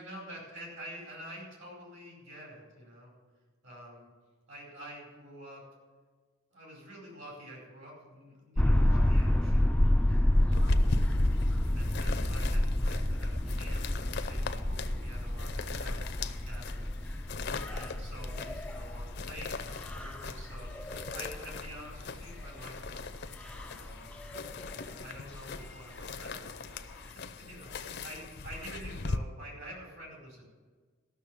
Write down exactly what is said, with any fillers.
know that, and I and I totally get it. You know, um, I I grew up. I was really lucky. I grew up, you know, on the ocean, and then I had friends that had kids. We had a lot of stuff together, and so we used to go on lakes and rivers. So I, to be honest with you, I love it. I don't know what you know. I I didn't even know. I I have a friend that lives in